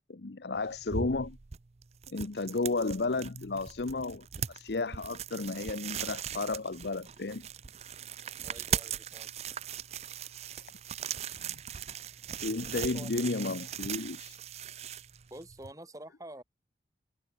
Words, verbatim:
يعني على عكس روما انت جوه البلد العاصمة وتبقى سياحة اكتر ما هي ان انت رايح تتعرف على البلد، فاهم؟ ايوه ايوه فاهم. انت ايه بص هو الدنيا ما قلتليش؟ بص هو انا صراحة